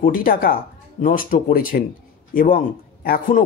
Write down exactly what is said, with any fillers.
কোটি টাকা নষ্ট করেছেন এবং এখনও